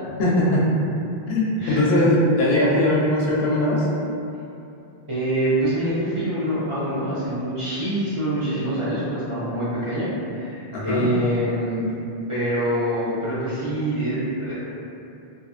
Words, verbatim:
Entonces, ¿ya llegaste a ir a algún concierto alguna vez? Eh, pues mira que fui uno a uno hace muchísimos, muchísimos años cuando estaba muy pequeño. Ajá. Em, pero, pero pues sí,